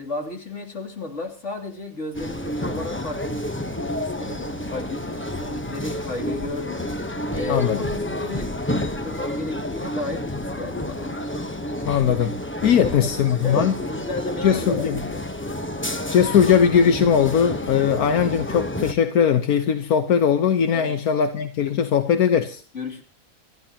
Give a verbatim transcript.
Vazgeçirmeye çalışmadılar. Sadece gözlerini kırpmalara fark ettikleri kaygı gördü. Anladım. Anladım. İyi teslim. Cesur. Cesurca bir girişim oldu. Ee, Ayhancığım çok teşekkür ederim. Keyifli bir sohbet oldu. Yine inşallah denk gelince sohbet ederiz. Görüşürüz.